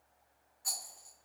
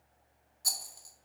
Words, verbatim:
(no speech)